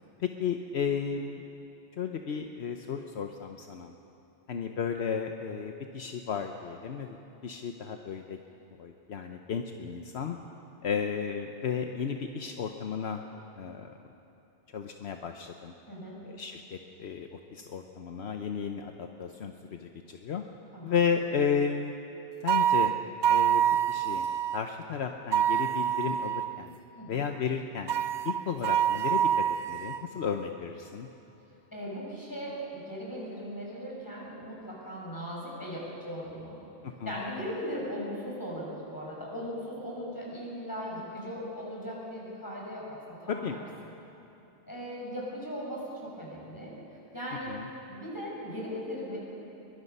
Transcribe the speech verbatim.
Peki, eee, şöyle bir, eee, soru sorsam sana. Hani, böyle, eee, bir kişi var diyelim ve bu kişi daha, böyle, oy yani genç bir insan, eee, ve yeni bir iş ortamına, eee, çalışmaya başladın. Hı hı. Eee, şirket, eee, ofis ortamına yeni yeni adaptasyon süreci geçiriyor ve, Tamam. eee, sence, eee, bu kişi karşı taraftan geri bildirim alırken Hı hı. veya verirken ilk olarak nelere dikkat etmeli? Nasıl örnek verirsin? Eee, bu kişiye geri bildirim verilirken mutlaka nazik ve yapıcı olunmalı. Hı hı. Yani bu geri bildirim olumsuz da olabilir bu arada. Olumsuz olunca illa yıkıcı olacak diye bir kaide yok aslında, tam Tabii. tersi. Eee, yapıcı olması çok önemli. Hı Yani hı. bir de geri bildirimi